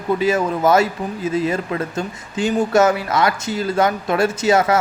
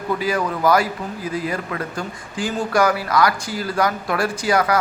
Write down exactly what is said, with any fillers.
கூடிய ஒரு வாய்ப்பும் இது ஏற்படுத்தும். திமுகவின் ஆட்சியில்தான் தொடர்ச்சியாக